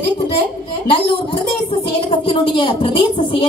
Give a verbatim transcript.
நல்லூர் பிரதேச செயலகத்தினுடைய பிரதேச செயல்